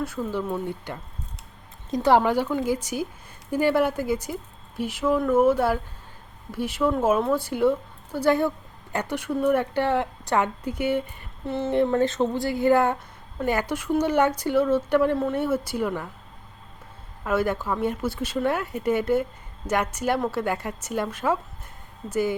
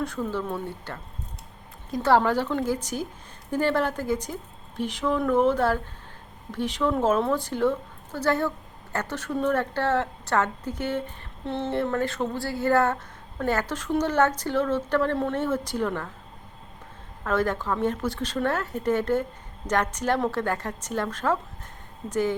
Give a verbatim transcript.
সুন্দর মন্দিরটা। কিন্তু আমরা যখন গেছি দিনের বেলাতে গেছি, ভীষণ রোদ আর ভীষণ গরমও ছিল। তো যাই হোক, এত সুন্দর একটা চারদিকে মানে সবুজে ঘেরা, মানে এত সুন্দর লাগছিল, রোদটা মানে মনেই হচ্ছিল না। আর ওই দেখো আমি আর পুচকু সোনা হেঁটে হেঁটে যাচ্ছিলাম, ওকে দেখাচ্ছিলাম সব যে